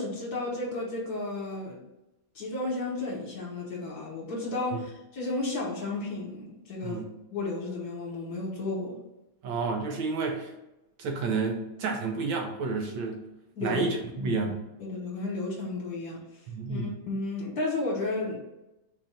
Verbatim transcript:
只知道这个这个集装箱整箱的这个啊，我不知道嗯。这种小商品这个嗯。物流是怎么样，我我没有做过。哦，就是因为这可能价钱不一样，或者是难流，易程度不一样。对对对，可能流程不一样。嗯嗯。嗯嗯，但是我觉得。